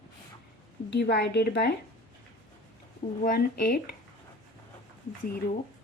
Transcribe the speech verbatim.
divided by one eight zero